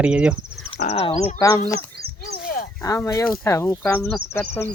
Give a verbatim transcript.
જો આ હું કામ ન આમાં એવું થાય હું કામ ન કરતો ને